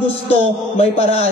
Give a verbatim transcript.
gusto, may paraan.